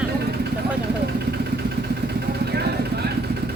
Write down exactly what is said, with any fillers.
จะเพิ่นจะเพิ่น